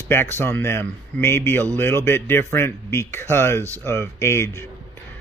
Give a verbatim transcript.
specs on them may be a little bit different because of age.